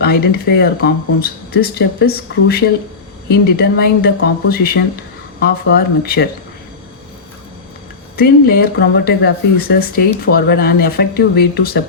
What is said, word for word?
identify our compounds. This step is crucial in determining the composition of our mixture. Thin layer chromatography is a straightforward and effective way to separate